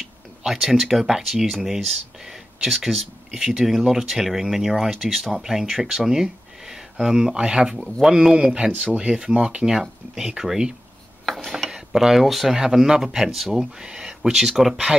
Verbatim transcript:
I tend to go back to using these just because if you're doing a lot of tillering, then your eyes do start playing tricks on you. Um, I have one normal pencil here for marking out hickory, but I also have another pencil which has got a